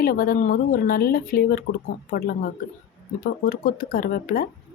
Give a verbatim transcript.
இதில் வதங்கும் போது ஒரு நல்ல ஃப்ளேவர் கொடுக்கும் புடலங்காய்க்கு. இப்போ ஒரு கொத்து கருவேப்பிலை,